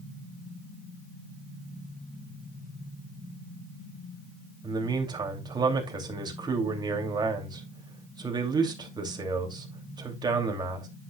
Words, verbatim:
In the meantime, Telemachus and his crew were nearing land, so they loosed the sails, took down the mast,